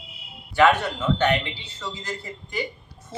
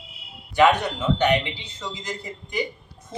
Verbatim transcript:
যার জন্য ডায়াবেটিস রোগীদের ক্ষেত্রে খুব